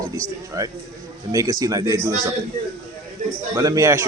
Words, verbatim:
these things, right? To make it seem like they're doing something. But let me ask you